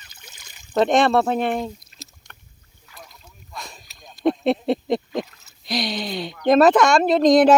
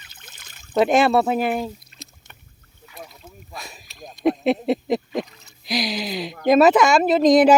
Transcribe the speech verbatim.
เปิดแอร์บ่พ่อใหญ่อย่ามาถามอยู่นี่ได้